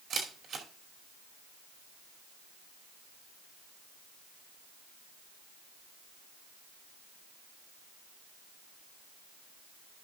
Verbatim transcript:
(no speech)